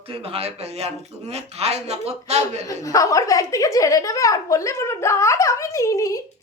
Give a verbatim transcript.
তুই ভাই পেয়ে যান, তুমি খাই না করতে হবে, আমার ব্যাগ থেকে ছেড়ে নেবে আর বললে বলবো না আমি নিইনি।